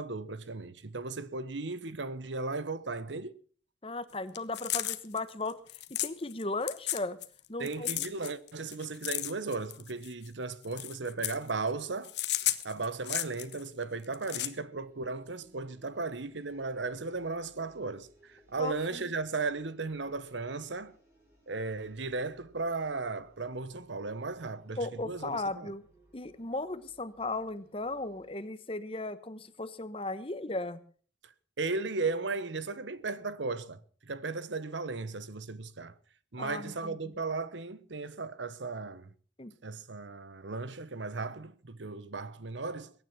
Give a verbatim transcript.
praticamente. Então você pode ir, ficar um dia lá e voltar, entende? Ah, tá. Então dá pra fazer esse bate e volta. E tem que ir de lancha? Não tem que ir de lancha se você quiser em duas horas, porque de, de transporte você vai pegar a balsa, a balsa é mais lenta, você vai para Itaparica, procurar um transporte de Itaparica, e demora, aí você vai demorar umas quatro horas. A oh. lancha já sai ali do terminal da França, é, direto para Morro de São Paulo, é mais rápido, acho ô, que duas ô, horas. Fábio, e Morro de São Paulo, então, ele seria como se fosse uma ilha? Ele é uma ilha, só que é bem perto da costa. Fica perto da cidade de Valença, se você buscar. Mas ah, de Salvador para lá tem, tem essa, essa, essa lancha, que é mais rápido do que os barcos menores.